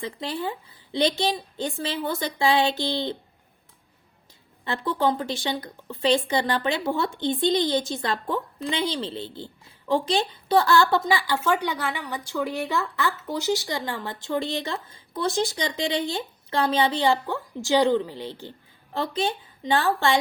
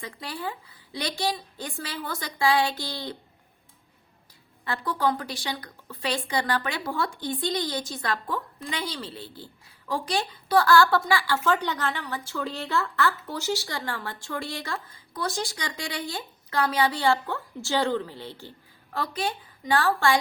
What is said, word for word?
सकते हैं, लेकिन इसमें हो सकता है कि आपको कंपटीशन फेस करना पड़े, बहुत इजीली ये चीज़ आपको नहीं मिलेगी। ओके, तो आप अपना एफर्ट लगाना मत छोड़िएगा, आप कोशिश करना मत छोड़िएगा, कोशिश करते रहिए, कामयाबी आपको जरूर मिलेगी। Okay, now